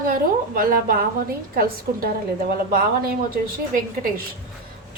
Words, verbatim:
గారు వాళ్ళ బావని కలుసుకుంటారా లేదా, వాళ్ళ బావనేమో వచ్చేసి వెంకటేష్.